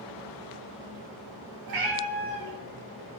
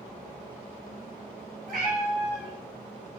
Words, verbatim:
(no speech)